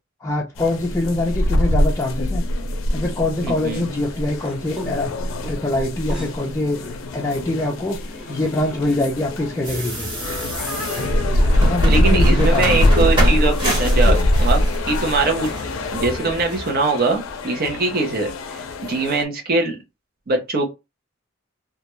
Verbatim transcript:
हाँ, कौन सी फील्ड में जाने के कितने ज़्यादा चांसेस हैं, या फिर कौन से कॉलेज में जी एफ टी आई, कौन से ट्रिपल आई टी या फिर कौन से एन आई टी में आपको ये ब्रांच मिल जाएगी आपकी इस कैटेगरी में। लेकिन इसमें मैं एक चीज़ और पूछना चाहूँगा कि तुम्हारा कुछ, जैसे तुमने अभी सुना होगा रिसेंटली केस है जी मेंस के बच्चों